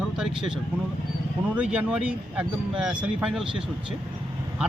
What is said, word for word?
আঠারো তারিখ শেষ হবে, পনেরো পনেরোই জানুয়ারি একদম সেমিফাইনাল শেষ হচ্ছে।